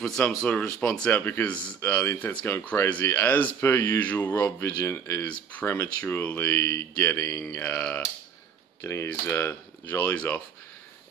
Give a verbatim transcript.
put some sort of response out because uh, the internet's going crazy. As per usual, Rob Vigent is prematurely getting uh, getting his uh, jollies off.